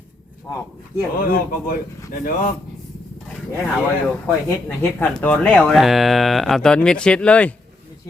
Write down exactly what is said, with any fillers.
ออกเกี่ยงออกก็บ่เดี๋ยวเดี๋ยวหาว่าอยู่ค่อยเฮ็ดนะเฮ็ดขั้นตอนแล้วนะเออเอาตอนมิดชิดเลย